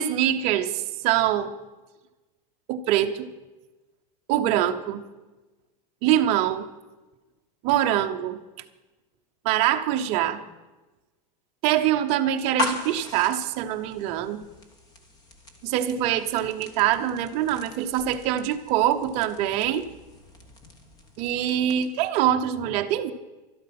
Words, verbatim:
sneakers são o preto, o branco, limão, morango, maracujá. Teve um também que era de pistache, se eu não me engano. Não sei se foi edição limitada, não lembro não, meu filho. Só sei que tem um de coco também. E tem outros, mulher. Tem